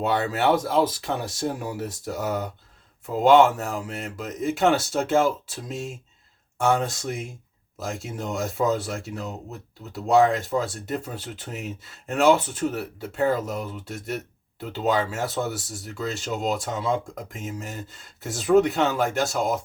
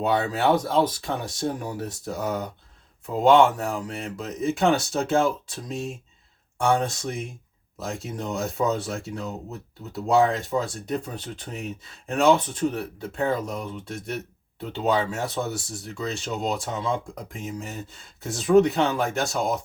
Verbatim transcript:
wire, man. I was I was kind of sitting on this to, uh for a while now, man, but it kind of stuck out to me, honestly. Like, you know, as far as like, you know, with with the wire, as far as the difference between, and also too the the parallels with this. The, with the wire, man. That's why this is the greatest show of all time, in my opinion, man. Because it's really kind of like, that's how